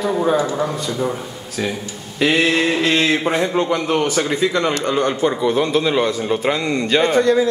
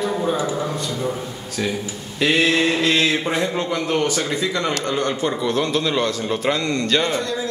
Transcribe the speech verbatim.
Sí. Y, y por ejemplo, cuando sacrifican al, al, al puerco, ¿dónde lo hacen? ¿Lo traen ya?